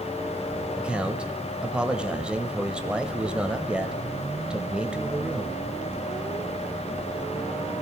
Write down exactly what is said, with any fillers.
The Count, apologizing for his wife who was not up yet, took me to her room.